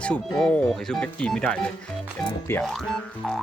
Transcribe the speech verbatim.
สูบโอ้ให้สูบเป๊ปซี่ไม่ได้เลยเป็นหมูเปียก